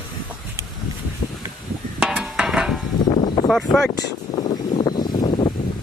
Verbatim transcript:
Perfect.